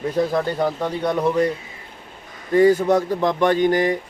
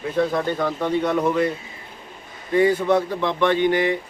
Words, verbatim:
ਬੇਸ਼ੱਕ ਸਾਡੇ ਸੰਤਾਂ ਦੀ ਗੱਲ ਹੋਵੇ ਤੇ ਇਸ ਵਕਤ ਬਾਬਾ ਜੀ ਨੇ